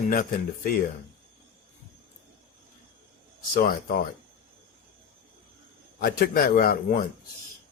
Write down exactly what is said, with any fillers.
nothing to fear. So I thought. I took that route once,